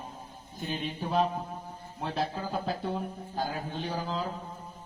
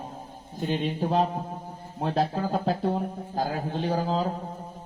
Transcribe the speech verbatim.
Sini rintu bab, mau dakon atau petun, taruh hubuli orang-orang.